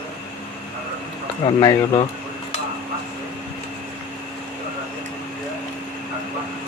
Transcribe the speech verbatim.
রান্না এগুলো